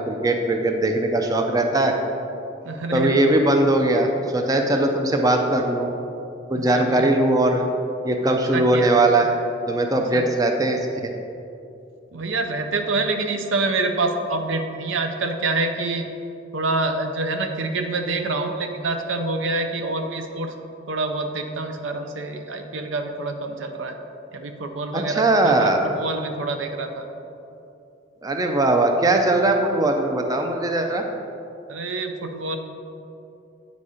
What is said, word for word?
Cricket cricket देखने का शौक रहता है, तो अभी ये भी बंद हो गया। सोचा है चलो तुमसे बात कर लूँ, कुछ जानकारी लूँ, और ये कब शुरू होने बढ़िया। वाला है। तुम्हें तो अपडेट्स रहते हैं इसके। भैया रहते तो है, लेकिन इस समय मेरे पास अपडेट नहीं है। आजकल क्या है कि थोड़ा जो है ना, क्रिकेट में देख रहा हूँ, लेकिन आजकल हो गया है कि और भी स्पोर्ट्स थोड़ा बहुत देखता हूँ। इस कारण से आईपीएल का भी थोड़ा कम चल रहा है। अभी फुटबॉल वगैरह अच्छा, चल रहा था, फुटबॉल भी थोड़ा देख रहा था। अरे वाह वाह, क्या चल रहा है फुटबॉल में, बताओ मुझे जरा। अरे फुटबॉल